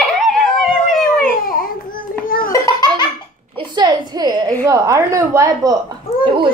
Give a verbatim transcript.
It says here as well. I don't know why, but it was.